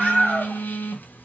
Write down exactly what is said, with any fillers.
(no speech)